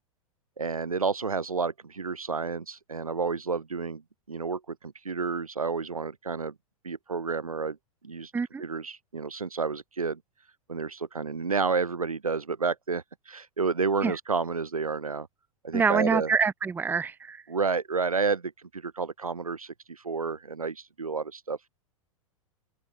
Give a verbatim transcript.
and it also has a lot of computer science. And I've always loved doing, you know, work with computers. I always wanted to kind of be a programmer. I've used Mhm. computers, you know, since I was a kid when they were still kind of new. Now everybody does, but back then it, wa- they weren't Yeah. as common as they are now. I think No, I and had now a they're everywhere. right, right. I had the computer called a Commodore sixty-four, and I used to do a lot of stuff.